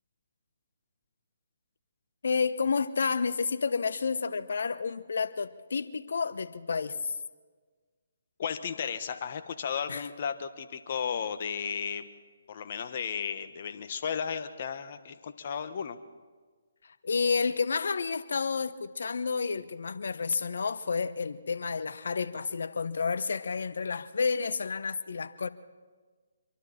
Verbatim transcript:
Hey, ¿cómo estás? Necesito que me ayudes a preparar un plato típico de tu país. ¿Cuál te interesa? ¿Has escuchado algún plato típico de, por lo menos de, de Venezuela? ¿Te has escuchado alguno? Y el que más había estado escuchando y el que más me resonó fue el tema de las arepas y la controversia que hay entre las venezolanas y las colombianas.